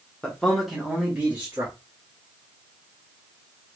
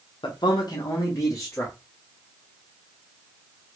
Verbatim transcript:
But FOMO can only be destructive.